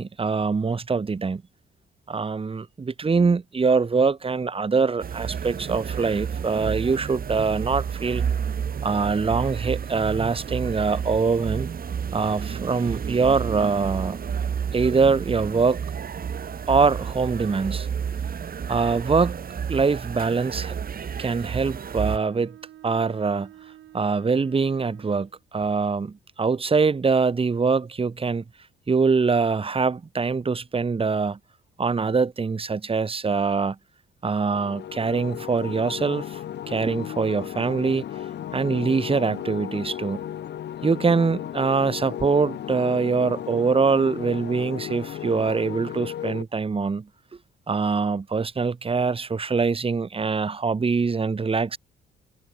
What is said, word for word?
uh, most of the time. Um, between your work and other aspects of life, uh, you should uh, not feel uh, long ha- uh, lasting uh, overwhelm uh, from your uh, either your work or home demands. Uh, work life balance can help uh, with our uh, uh, well being at work. Um, outside uh, the work, you can you will uh, have time to spend uh, on other things such as uh, uh, caring for yourself, caring for your family, and leisure activities too. You can uh, support uh, your overall well-being if you are able to spend time on uh, personal care, socializing, uh, hobbies, and relax.